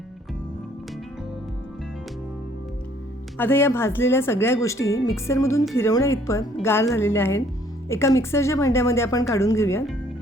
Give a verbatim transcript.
आता या भाजलेल्या सगळ्या गोष्टी मिक्सरमधून फिरवण्या इतपत गार झालेल्या आहेत. एका मिक्सरच्या भांड्यामध्ये आपण काढून घेऊया.